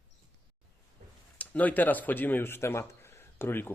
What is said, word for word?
No i teraz wchodzimy już w temat królików.